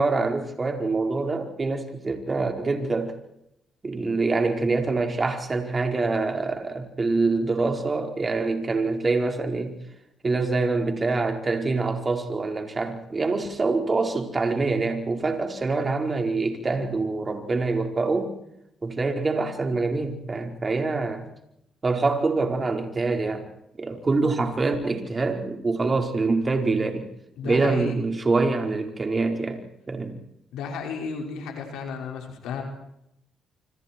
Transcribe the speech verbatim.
أقرأ عنه شوية في الموضوع ده. في ناس كتيرة جدا اللي يعني إمكانياتها مش أحسن حاجة في الدراسة، يعني كان تلاقي مثلا إيه، في ناس دايما بتلاقيها على التلاتين على الفصل ولا مش عارف، يعني مستوى متوسط تعليميا يعني، وفجأة في الثانوية العامة يجتهد وربنا يوفقه وتلاقيه جاب أحسن المجاميع، فاهم؟ فهي هو الحوار كله عبارة عن اجتهاد يعني. يعني كله حرفيا اجتهاد وخلاص، المجتهد بيلاقي ده بعيدا حقيقي. شوية عن الإمكانيات يعني، فاهم؟ ده حقيقي ودي حاجة فعلا أنا شفتها.